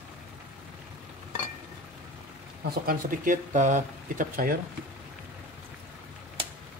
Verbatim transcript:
Masukkan sedikit uh, kecap cair.